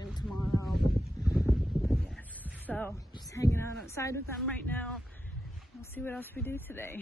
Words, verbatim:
tomorrow. Yes, so just hanging out outside with them right now. We'll see what else we do today.